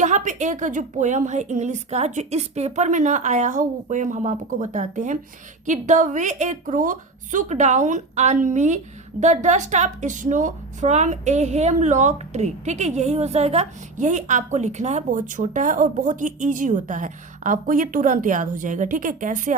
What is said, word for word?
यहाँ पे एक जो पोयम है इंग्लिश का जो इस पेपर में ना आया हो वो पोयम हम आपको बताते हैं कि द वे ए क्रो सुक down on me the dust of snow from a hemlock tree. ठीक है, यही हो जाएगा, यही आपको लिखना है। बहुत छोटा है और बहुत ही ईजी होता है, आपको ये तुरंत याद हो जाएगा। ठीक है, कैसे